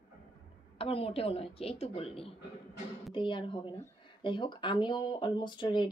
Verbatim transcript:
আবার মোটেও নয়, কি এই তো বললি, তেই আর হবে না। যাই হোক, আমিও অলমোস্ট রেডি।